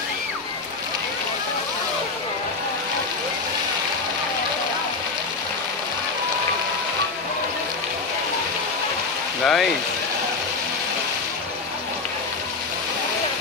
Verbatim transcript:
Nice.